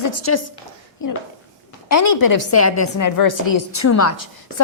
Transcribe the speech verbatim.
It's just, you know, any bit of sadness and adversity is too much. So